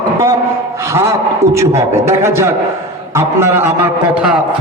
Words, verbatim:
হাত উঁচু হবে। দেখা যাক আপনারা আমার কথা